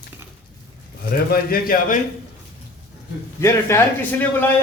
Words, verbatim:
अरे भाई ये क्या भाई, ये रिटायर किस लिए बुलाया?